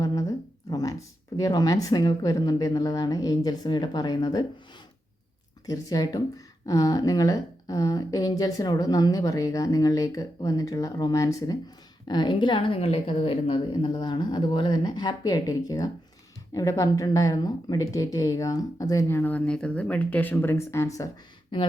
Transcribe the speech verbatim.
പറഞ്ഞത് റൊമാൻസ്, പുതിയ റൊമാൻസ് നിങ്ങൾക്ക് വരുന്നുണ്ട് എന്നുള്ളതാണ് ഏഞ്ചൽസും ഇവിടെ പറയുന്നത്. തീർച്ചയായിട്ടും നിങ്ങൾ ഏഞ്ചൽസിനോട് നന്ദി പറയുക നിങ്ങളിലേക്ക് വന്നിട്ടുള്ള റൊമാൻസിന്, എങ്കിലാണ് നിങ്ങളിലേക്ക് അത് വരുന്നത് എന്നുള്ളതാണ്. അതുപോലെ തന്നെ ഹാപ്പി ആയിട്ടിരിക്കുക. ഇവിടെ പറഞ്ഞിട്ടുണ്ടായിരുന്നു മെഡിറ്റേറ്റ് ചെയ്യുക, അത് തന്നെയാണ് വന്നേക്കുന്നത്. Meditation brings answer. നിങ്ങൾ